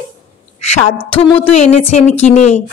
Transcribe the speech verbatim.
সাধ্যমতো এনেছেন কিনে